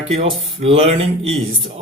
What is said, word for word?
of learning is